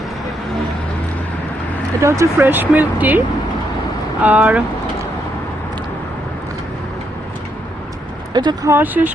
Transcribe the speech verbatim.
এটা হচ্ছে fresh milk tea. আর এটা খাওয়া শেষ